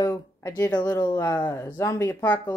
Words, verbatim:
So I did a little uh, zombie apocalypse